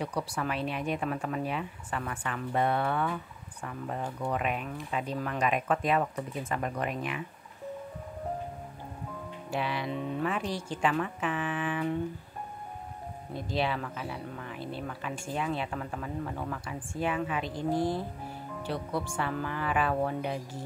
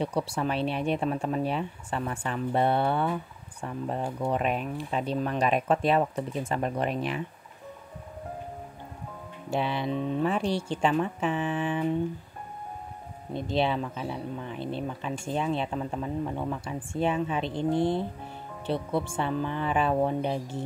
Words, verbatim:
Cukup sama ini aja ya teman-teman ya, sama sambal sambal goreng. Tadi memang nggak rekod ya waktu bikin sambal gorengnya. Dan mari kita makan. Ini dia makanan emak. Ini makan siang ya teman-teman. Menu makan siang hari ini cukup sama rawon daging.